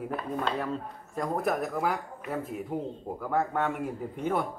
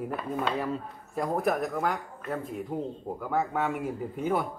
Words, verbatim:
Nhưng mà em sẽ hỗ trợ cho các bác, em chỉ thu của các bác ba mươi nghìn tiền phí thôi.